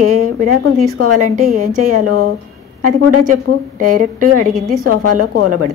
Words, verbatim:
విడాకులు తీసుకోవాలంటే ఏం చేయాలో అది కూడా చెప్పు డైరెక్ట్ అడిగింది సోఫాలో కూలబడి.